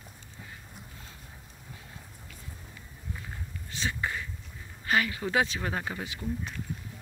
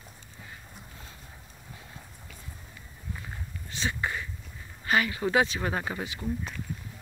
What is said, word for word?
Ai, udați-vă dacă aveți cum.